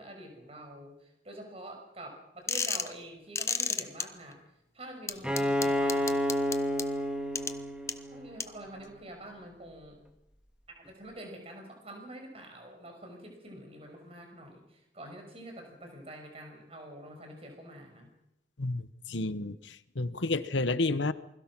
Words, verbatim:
อดีตของเราโดยเฉพาะกับประเทศเราเองที่ก็ไม่มีระเบียบมากนะถ้ามีระเบียบถ้ามีอะไรมานิวเคลียร์บ้างมันคงอาจจะทำให้เกิดเหตุการณ์ทำซ้ำๆได้หรือเปล่าเราควรคิดสิ่งนี้ไว้มากๆหน่อยก่อนที่จะที่จะตัดสินใจในการเอาโรงไฟฟ้านิวเคลียร์เข้ามานะจริงคุยกับเธอแล้วดีมาก